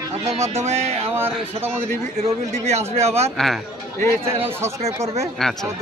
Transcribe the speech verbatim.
আপনার মাধ্যমে আমার শতামত রবিউল টিভি আসবে আবার, এই চ্যানেল সাবস্ক্রাইব করবে। আচ্ছা।